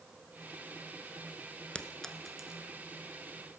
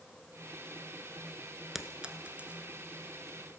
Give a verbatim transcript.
(no speech)